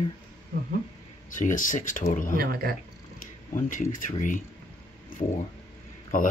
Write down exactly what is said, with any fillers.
Mm-hmm. So you got six total, huh? No, I got one, two, three, four.